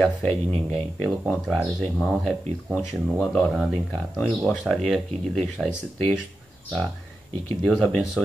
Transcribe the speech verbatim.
a fé de ninguém. Pelo contrário, os irmãos, repito, continuam adorando em casa. Então eu gostaria aqui de deixar esse texto, tá? E que Deus abençoe